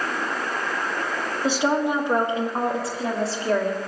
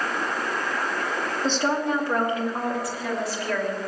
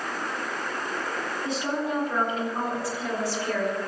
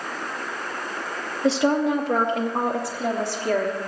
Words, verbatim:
The storm now broke in all its pitiless fury.